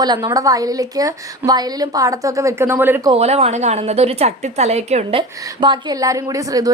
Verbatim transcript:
കോലം നമ്മുടെ വയലിലേക്ക് വയലിലും പാടത്തും ഒക്കെ വെക്കുന്ന പോലെ ഒരു കോലമാണ് കാണുന്നത്. ഒരു ചട്ടിത്തലയൊക്കെ ഉണ്ട്. ബാക്കി എല്ലാവരും കൂടി ശ്രീധു